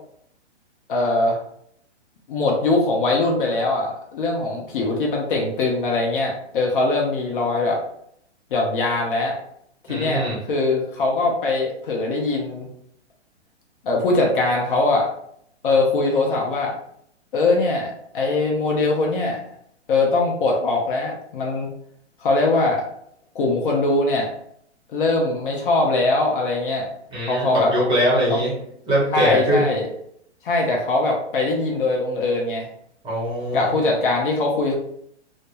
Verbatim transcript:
เอ่อหมดยุคของวัยรุ่นไปแล้วอ่ะเรื่องของผิวที่มันเต่งตึงอะไรเงี้ยเออเขาเริ่มมีรอยแบบหย่อนยานแล้วทีเนี้ยคือเขาก็ไปเผลอได้ยินเอ่อผู้จัดการเขาอ่ะเออคุยโทรศัพท์ว่าเออเนี่ยไอโมเดลคนเนี้ยเออต้องปลดออกแล้วมันเขาเรียกว่ากลุ่มคนดูเนี่ยเริ่มไม่ชอบแล้วอะไรเงี้ยพอเขาแบบยุคแล้วอะไรอย่างนี้เริ่มแก่ขึ้นใช่ใช่แต่เขาแบบไปได้ยินโดยบังเอิญไงกับผู้จัดการที่เขาคุย